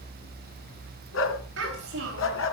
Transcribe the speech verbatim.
Upset.